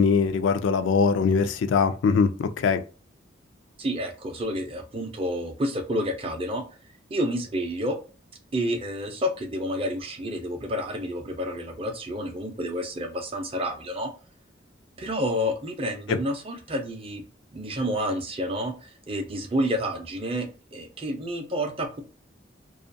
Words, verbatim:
Riguardo lavoro, università. Mh-mh, okay. Sì, ecco, solo che appunto questo è quello che accade, no, io mi sveglio e, ehm, so che devo magari uscire, devo prepararmi, devo preparare la colazione, comunque devo essere abbastanza rapido, no, però mi prende E una sorta di, diciamo, ansia, no, ehm, di svogliataggine, ehm, che mi porta